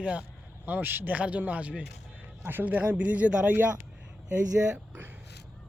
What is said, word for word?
মানুষ দেখার জন্য আসবে। আসলে দেখেন ব্রিজে দাঁড়াইয়া এই যে